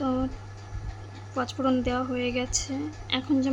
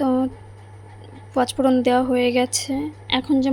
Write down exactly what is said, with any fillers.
তো পাঁচফোড়ন দেওয়া হয়ে গেছে। এখন যে